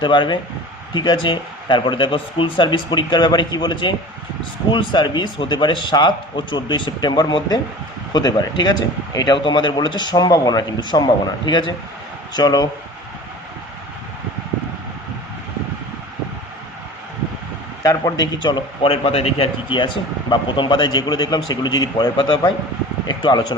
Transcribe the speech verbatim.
করতে পারবে। ঠিক আছে, তারপরে দেখো স্কুল সার্ভিস পরীক্ষার ব্যাপারে কি বলেছে, স্কুল সার্ভিস হতে পারে সাত ও চোদ্দোই সেপ্টেম্বর মধ্যে হতে পারে। ঠিক আছে, এটাও তোমাদের বলেছে সম্ভাবনা, কিন্তু সম্ভাবনা। ঠিক আছে, চলো তারপর দেখি, চলো পরের পাতায় দেখি আর কি কি আছে, বা প্রথম পাতায় যেগুলো দেখলাম সেগুলো যদি পরের পাতায় পাই একটু আলোচনা